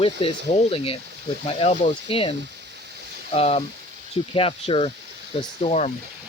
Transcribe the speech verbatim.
with this, holding it with my elbows in um, to capture the storm